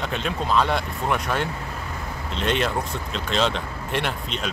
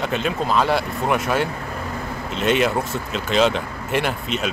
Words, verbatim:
اكلمكم على الفورشاين اللي هي رخصه القياده هنا في